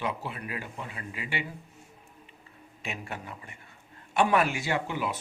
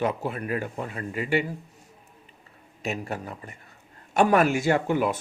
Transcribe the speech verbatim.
तो आपको hundred upon hundred and ten करना पड़ेगा। अब मान लीजिए आपको लॉस